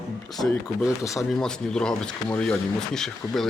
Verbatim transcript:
Цієї кобили, то самі моцні в Дрогобицькому районі. Моцніших кобил